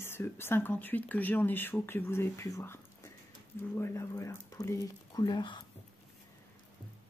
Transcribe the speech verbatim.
ce cinquante-huit que j'ai en écheveau que vous avez pu voir. Voilà, voilà, pour les couleurs.